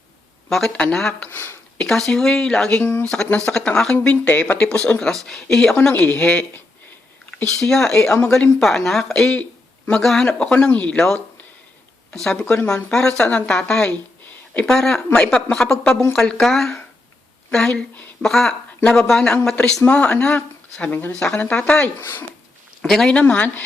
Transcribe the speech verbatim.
Bakit anak? Eh kasi huy, laging sakit ng sakit ng aking binte, pati puson ko, tas ihi ako ng ihi. Eh siya, eh ang magaling pa anak, eh maghahanap ako ng hilot. Sabi ko naman, para saan ang tatay? Eh para maipap makapagpabungkal ka. Dahil baka nababa na ang matris mo anak. Sabi nga sa akin ng tatay. Kaya ngayon naman,